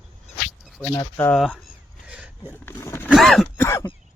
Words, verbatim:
आपण आता